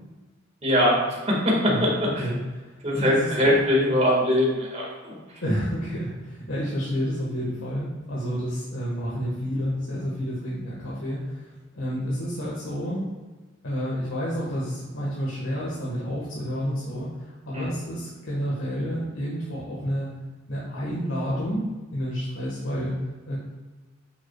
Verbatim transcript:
Ja. Das heißt, es hält mich nur am Leben, ja. Okay. Ja, ich verstehe das auf jeden Fall. Also, das, ähm, machen ja viele. Sehr, sehr viele trinken ja Kaffee. Ähm, es ist halt so, äh, ich weiß auch, dass es manchmal schwer ist, damit aufzuhören und so, aber Mhm. es ist generell irgendwo auch 'ne 'ne Einladung in den Stress, weil, äh